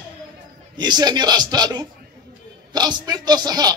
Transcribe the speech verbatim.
ఈశాన్య రాష్ట్రాలు కాశ్మీర్తో సహా